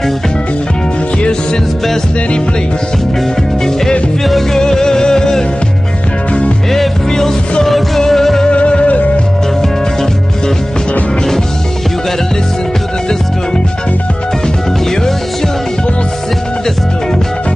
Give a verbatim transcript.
Kissing's best any place. It feels good. It feels so good. You gotta listen to the disco. The urchin boss in disco.